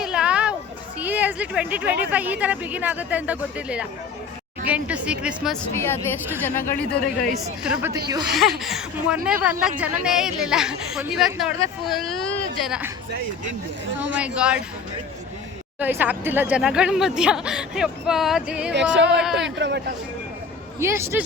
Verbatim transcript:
ಇಲ್ಲ seriously twenty twenty five ಈ ತರ ಬಿಗಿನ್ ಆಗುತ್ತೆ ಅಂತ ಗೊತ್ತಿರಲಿಲ್ಲ. Again to C Christmas tree. ಆದರೆ ಎಷ್ಟು ಜನಗಳಿದ್ದಾರೆ ಗೈಸ್ ತಿರುಪತಿಯು. ಮೊನ್ನೆ ಬಂದಾಗ ಜನನೇ ಇರಲಿಲ್ಲ, ಇವತ್ತು ನೋಡಿದ್ರೆ ಫುಲ್ ಜನ. ಓ ಮೈ ಗಾಡ್ ಗೈಸ್, ಆಗ್ತಿಲ್ಲ ಜನಗಳ ಮಧ್ಯ. ಯಪ್ಪ ದೇವ, ಎಷ್ಟು